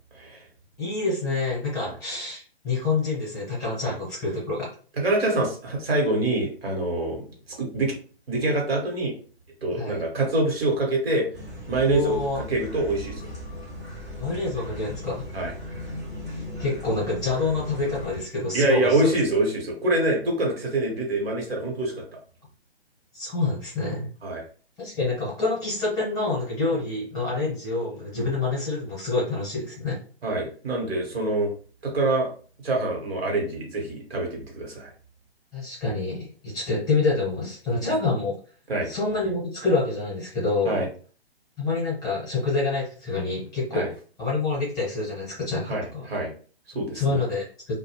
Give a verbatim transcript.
いいですね。なんか、日本人ですね、タカラチャーハンを作るところが。タカラチャーハンは最後に、あの、つく、でき、出来上がった後に、えっと、はい、なんか、鰹節をかけて、マヨネーズをかけると美味しいですよ。マヨネーズをかけるんですか？はい。結構なんか邪道な食べ方ですけど、いやいや、美味しいですよ、美味しいですよ。これね、どっかの喫茶店に出て真似したら本当美味しかった。そうなんですね。はい。確かになんか他の喫茶店のなんか料理のアレンジを自分で真似するのもすごい楽しいですよね。はい。なんで、その、タカラチャーハンのアレンジ、ぜひ食べてみてください。確かに、ちょっとやってみたいと思います。だからチャーハンも、そんなに僕作るわけじゃないんですけど、はい、たまになんか食材がない時とかに結構余り物できたりするじゃないですか、チャーハンとか。はい。はい、そうですね。そういうので作って